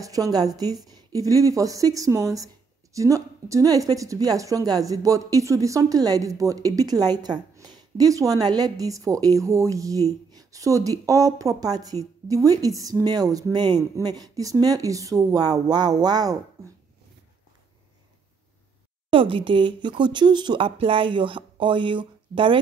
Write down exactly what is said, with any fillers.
strong as this. If you leave it for six months, do not do not expect it to be as strong as it, but it will be something like this, but a bit lighter. This one, I left this for a whole year. So the all property, the way it smells, man, man, the smell is so wow, wow, wow. At the end of the day, you could choose to apply your oil directly